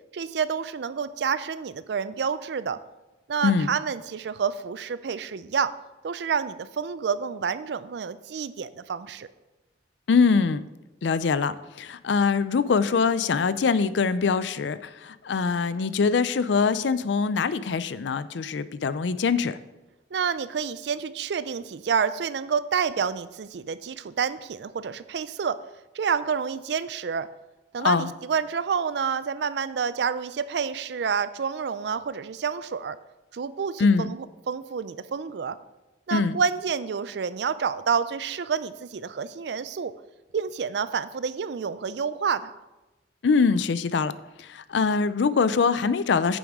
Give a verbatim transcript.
这些都是能够加深你的个人标志的。那它嗯。们其实和服饰配饰一样，都是让你的风格更完整、更有记忆点的方式。嗯，了解了。呃，如果说想要建立个人标识，呃，你觉得适合先从哪里开始呢？就是比较容易坚持。那你可以先去确定几件儿最能够代表你自己的基础单品或者是配色，这样更容易坚持。等到你习哦。惯之后呢，再慢慢的加入一些配饰啊、妆容啊，或者是香水儿，逐步去丰嗯。富丰富你的风格。那嗯。关键就是你要找到最适合你自己的核心元素，并且呢，反复的应用和优化它。嗯，学习到了。呃，如果说还没找到